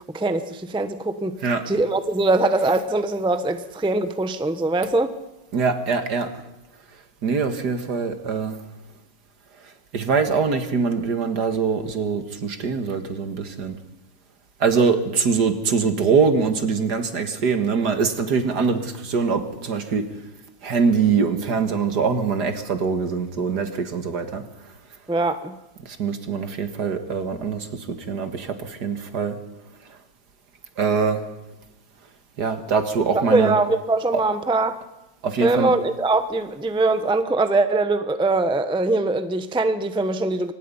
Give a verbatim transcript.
okay, nicht so viel Fernsehen gucken. Ja. Die, weißt du, so, das hat das alles so ein bisschen so aufs Extrem gepusht und so, weißt du? Ja, ja, ja. Nee, auf jeden Fall. Äh, ich weiß auch nicht, wie man, wie man da so, so zu stehen sollte, so ein bisschen. Also zu so, zu so Drogen und zu diesen ganzen Extremen. Ne? Man ist natürlich eine andere Diskussion, ob zum Beispiel Handy und Fernsehen und so auch nochmal eine extra Droge sind, so Netflix und so weiter. Ja. Das müsste man auf jeden Fall äh, wann anders diskutieren, aber ich habe auf jeden Fall äh, ja, dazu auch meine... Ja, auf jeden Fall schon mal ein paar auf jeden Filme Fall. Und ich auch, die, die wir uns angucken, also äh, äh, hier, die ich kenne, die Filme schon, die du